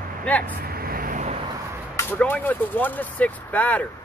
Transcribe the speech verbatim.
Next, we're going with the one to six batter.